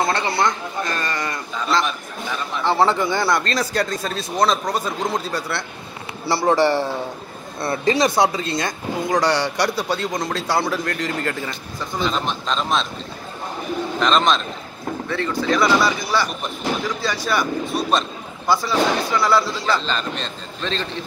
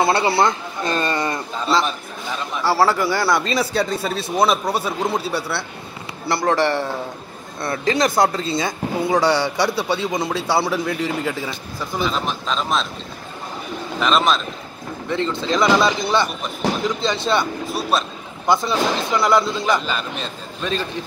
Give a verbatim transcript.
வணக்கம்மா. வணக்கங்க. நான் Venus catering service owner professor Gurumurthy பேசுகிறேன். நம்மளோட டின்னர் சாப்பிட்ருக்கீங்க, உங்களோட கருத்தை பதிவு பண்ணும்படி தாழ்மையுடன் வேண்டி விரும்பி கேட்டுக்கிறேன் சார். சொல்லுங்கள். தரமாக இருக்குது, தரமாக இருக்குது. Very good sir. எல்லாம் நல்லா இருக்குங்களா? Super super. திருப்தி ஆச்சா? சூப்பர். பசங்க சர்வீஸ்லாம் நல்லா இருந்ததுங்களா? எல்லாம் அருமையாக இருக்குது. Very good.